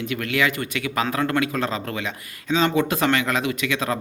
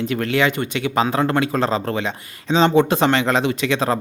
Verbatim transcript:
അഞ്ച് വെള്ളിയാഴ്ച ഉച്ചയ്ക്ക് പന്ത്രണ്ട് മണിക്കുള്ള റബ്ബർ വില. എന്നാൽ നമുക്ക് ഒട്ടും സമയം കളയാതെ ഉച്ചയ്ക്കത്തെ റബ്ബർ